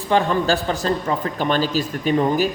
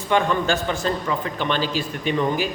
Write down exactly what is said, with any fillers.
पर हम दस परसेंट प्रॉफिट कमाने की स्थिति में होंगे।